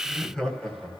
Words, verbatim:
Ha ha ha.